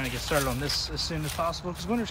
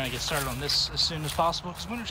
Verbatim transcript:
to get started on this as soon as possible because winter's